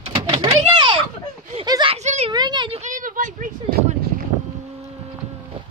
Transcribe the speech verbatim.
It's ringing! It's actually ringing! You can hear the vibration.